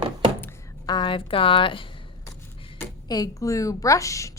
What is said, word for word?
I've got a glue brush